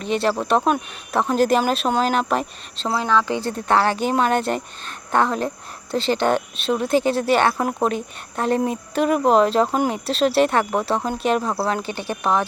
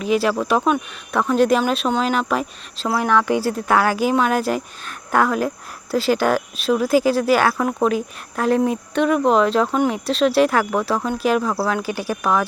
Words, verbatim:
দিয়ে যাব তখন তখন যদি আমরা সময় না পাই, সময় না পেয়ে যদি তার আগেই মারা যায়, তাহলে তো সেটা শুরু থেকে যদি এখন করি তাহলে মৃত্যুর যখন মৃত্যুশয্যায় থাকবো তখন কি আর ভগবানকে ডেকে পাওয়া